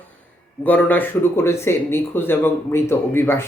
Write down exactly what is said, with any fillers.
গণনা শুরু করেছে নিখোঁজ এবং মৃত অভিবাসী।